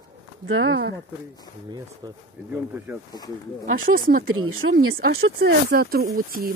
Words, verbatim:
Да. Ну, смотри. Место. Идемте сейчас покажу. А что смотри? Что мне? А что это за тру...